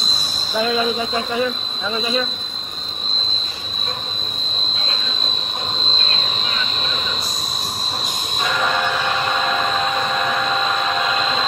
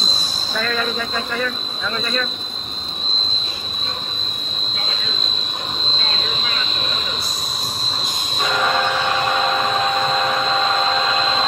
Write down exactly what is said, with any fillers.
Right here, right here, right, right, right here. Right, right here.